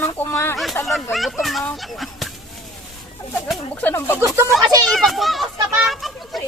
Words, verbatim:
Nang kumain talaga, gutom na ako. Ang tagal, buksan ng bago. Gusto mo kasi ipagbukas ka pa?